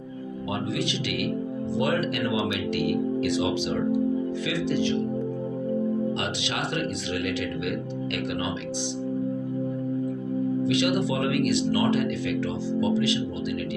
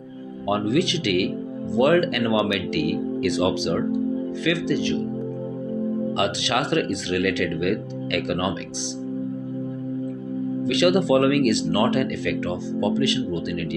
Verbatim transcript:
On which day World Environment Day is observed? fifth June. Arthashastra is related with economics. Which of the following is not an effect of population growth in India?